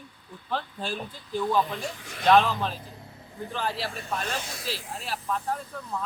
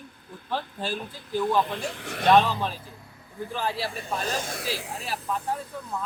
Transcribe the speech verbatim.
ઉત્પન્ન થયેલું છે તેવું આપણને જાણવા મળે છે. મિત્રો આજે આપણે પાલનપુર છે અને આ પાતાળેશ્વર